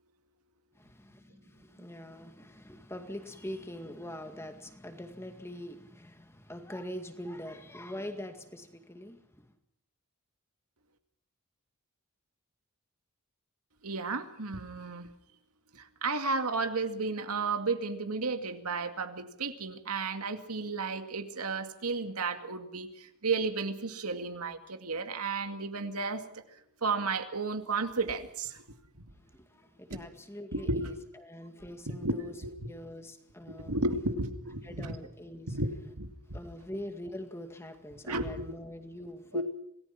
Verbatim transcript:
Yeah, public speaking. Wow, that's a definitely a courage builder. Why that specifically? Yeah, hmm. I have always been a bit intimidated by public speaking, and I feel like it's a skill that would be really beneficial in my career and even just for my own confidence. It absolutely is, and facing those fears um, head on is uh, where real growth happens. I admire you for